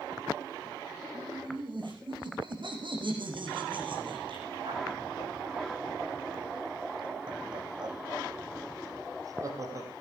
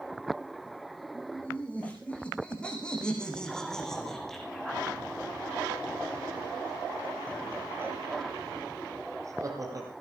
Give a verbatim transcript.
(no speech)